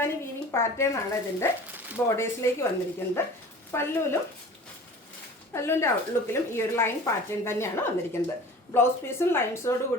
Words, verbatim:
Weaving pattern ആണ് ഇതിൻ്റെ ബോർഡേഴ്സിലേക്ക് വന്നിരിക്കുന്നത്. പല്ലുവിലും പല്ലുവിൻ്റെ ഔട്ട്ലുക്കിലും ഈ ഒരു ലൈൻ പാറ്റേൺ തന്നെയാണ് വന്നിരിക്കുന്നത്. ബ്ലൗസ് പീസും ലൈൻസോട് കൂടി